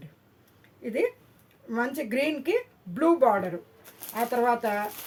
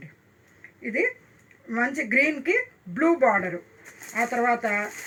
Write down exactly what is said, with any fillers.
ఇది మంచి గ్రీన్కి బ్లూ బార్డరు. ఆ తర్వాత